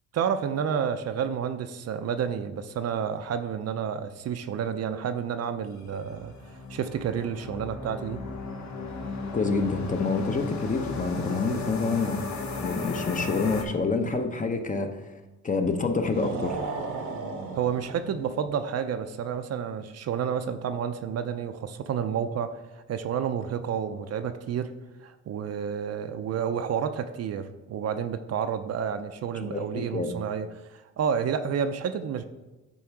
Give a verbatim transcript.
تعرف ان انا شغال مهندس مدني، بس انا حابب ان انا اسيب الشغلانه دي. انا حابب ان انا اعمل شيفت كارير للشغلانه بتاعتي دي. كويس جدا. طب ما هو انت شفت كارير، ما انت كمهندس مثلا مش مش شغلانه وحشه، ولا انت حابب حاجه ك ك بتفضل حاجه اكتر؟ هو مش حته بفضل حاجه، بس انا مثلا أنا الشغلانه مثلا بتاع المهندس المدني وخاصه الموقع هي شغلانه مرهقه ومتعبه كتير و... و... وحواراتها كتير، وبعدين بتتعرض بقى يعني شغل مش المقاولين متوفر يعني. والصناعيه. اه هي لا هي مش حته، مش